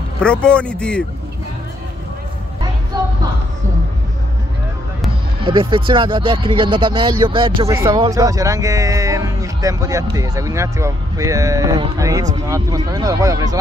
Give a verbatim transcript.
Proponiti. Hai perfezionato la tecnica, è andata meglio, peggio, sì, questa volta? C'era anche il tempo di attesa, quindi un attimo eh, oh, all'inizio oh. sono un attimo spaventato, poi ho preso